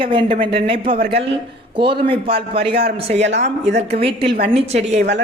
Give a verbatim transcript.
வேண்டும் என்று நினைப்பவர்கள் கோதுமை பால் பரிகாரம் செய்யலாம். இதற்கு வீட்டில் வன்னி செடியை வளர்த்து